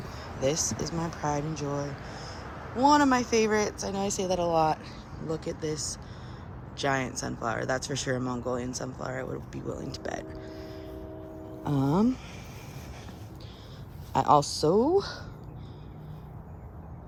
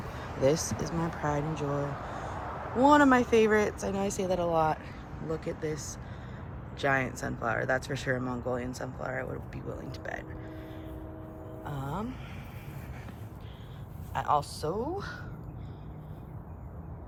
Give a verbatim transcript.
This is my pride and joy. One of my favorites. I know I say that a lot. Look at this giant sunflower. That's for sure a Mongolian sunflower, I would be willing to bet. Um, I also